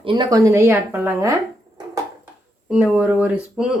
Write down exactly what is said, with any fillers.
இன்னும் கொஞ்சம் நெய் ஆட் பண்ணலாங்க. இன்னும் ஒரு ஒரு ஸ்பூன்